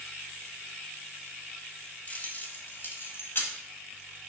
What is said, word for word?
(no speech)